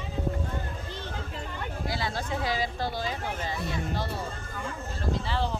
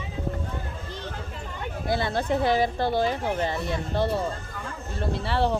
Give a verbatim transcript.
En la noche se debe ver todo eso, ¿verdad? Y es todo iluminado.